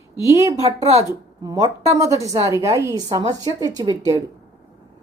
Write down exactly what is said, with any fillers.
ఈ భట్రాజు మొట్టమొదటిసారిగా ఈ సమస్య తెచ్చిపెట్టాడు.